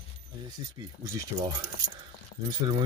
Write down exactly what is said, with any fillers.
A že si spí, už zjišťoval.